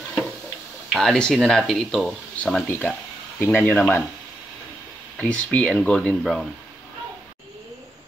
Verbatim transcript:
Aalisin na natin ito sa mantika. Tingnan nyo naman. Crispy and golden brown.